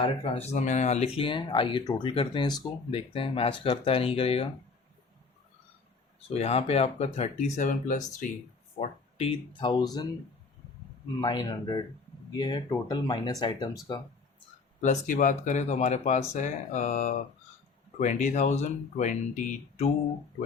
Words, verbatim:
सारे ट्रांजेक्शन मैंने यहाँ लिख लिए हैं। आइए टोटल करते हैं इसको, देखते हैं मैच करता है नहीं करेगा। सो so, यहाँ पे आपका thirty seven plus three forty thousand nine hundred ये है टोटल माइनस आइटम्स का। प्लस की बात करें तो हमारे पास है ट्वेंटी थाउजेंड ट्वेंटी टू